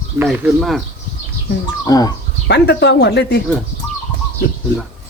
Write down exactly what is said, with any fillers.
ได้ขึ้นมากอ่าปันตะตัวหวดเลยติ